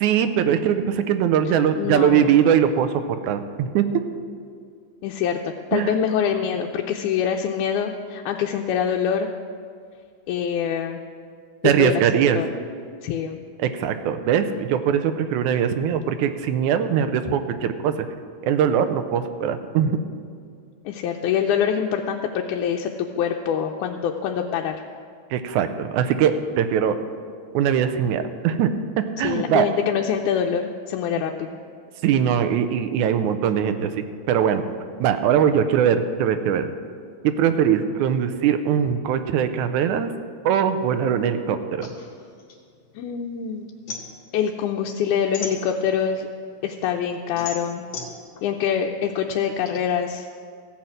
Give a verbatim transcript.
Sí, pero es que lo que pasa es que el dolor ya lo, ya lo he No, vivido y lo puedo soportar. es cierto. Tal vez mejor el miedo, porque si viviera sin miedo, aunque sintiera dolor, eh, Te disfrutar sin arriesgarías. dolor. Sí, Exacto, ¿ves? Yo por eso prefiero una vida sin miedo, porque sin miedo me arriesgo a cualquier cosa. El dolor lo puedo superar. es cierto. Y el dolor es importante porque le dice a tu cuerpo cuándo, cuándo parar. Exacto, así que prefiero una vida sin miedo. Sí, la, la gente Va. que no siente dolor se muere rápido. Sí, no, y, y- y hay un montón de gente así. Pero bueno, va, ahora voy yo, quiero ver, quiero ver, quiero ver. ¿Qué preferís? ¿Conducir un coche de carreras o volar un helicóptero? Mm, El combustible de los helicópteros está bien caro. Y aunque el coche de carreras